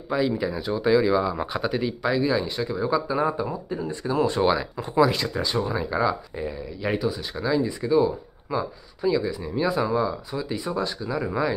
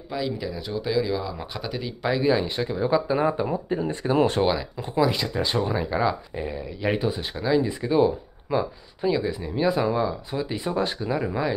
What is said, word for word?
ぱいみたいな状態よりは、まあ、片手でいっぱいぐらいにしとけばよかったなと思ってるんですけども、しょうがない。ここまで来ちゃったらしょうがないから、えー、やり通すしかないんですけど、まあ、とにかくですね、皆さんはそうやって忙しくなる前